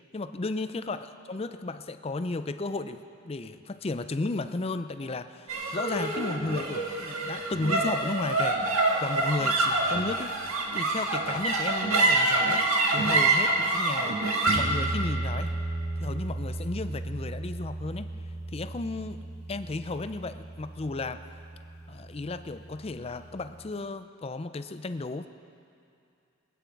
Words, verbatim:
Nhưng mà đương nhiên khi các bạn trong nước thì các bạn sẽ có nhiều cái cơ hội để để phát triển và chứng minh bản thân hơn. Tại vì là rõ ràng khi một người ở đã từng đi du học ở nước ngoài về và một người chỉ trong nước ấy, thì theo cái cá nhân của em như là rằng thì hầu hết những nhà mọi người khi nhìn vào ấy thì hầu như mọi người sẽ nghiêng về cái người đã đi du học hơn ấy. Thì em không em thấy hầu hết như vậy, mặc dù là ý là kiểu có thể là các bạn chưa có một cái sự tranh đấu